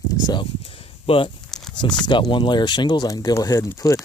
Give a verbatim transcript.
So, but since it's got one layer of shingles, I can go ahead and put